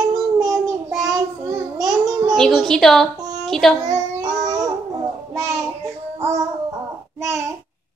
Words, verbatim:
이거 기도, 기도.